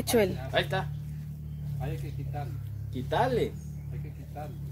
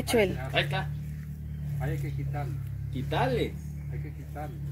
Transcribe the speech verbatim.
Ahí está. Hay que quitarle. Quitarle. Hay que quitarle.